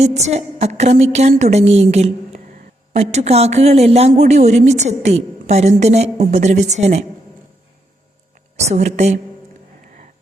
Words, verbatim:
ച്ച് ആക്രമിക്കാൻ തുടങ്ങിയെങ്കിൽ മറ്റു കാക്കകളെല്ലാം കൂടി ഒരുമിച്ചെത്തി പരുന്തിനെ ഉപദ്രവിച്ചേനെ. സുഹൃത്തെ,